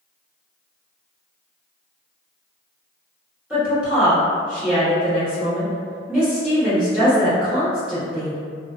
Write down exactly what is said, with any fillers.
But papa, she added the next moment, Miss Stevens does that constantly.